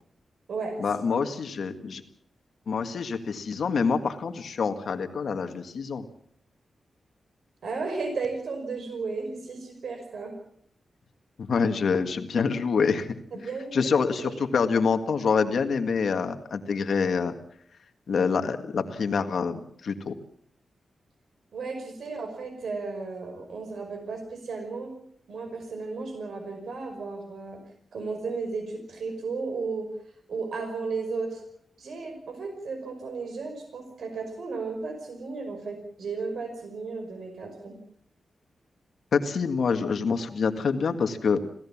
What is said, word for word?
Ouais, Bah, moi aussi, j'ai, j'ai- moi aussi, j'ai fait six ans, mais moi, par contre, je suis entré à l'école à l'âge de six ans. ah ouais, t'as eu le temps de jouer, c'est super ça. Ouais, j'ai j'ai bien joué. T'as bien J'ai joué. sur- surtout perdu mon temps. J'aurais bien aimé euh, intégrer euh, la, la- la primaire euh, plus tôt. Ouais, tu sais, en fait, euh, on se rappelle pas spécialement. Moi, personnellement, je me rappelle pas avoir euh, commencé mes études très tôt ou, ou avant les autres. J'ai, en fait, euh, quand on est jeune, je pense qu'à quatre ans, on n'a même pas de souvenirs, en fait. J'ai même pas de souvenirs de mes quatre ans. En fait, si, moi, je, je m'en souviens très bien parce que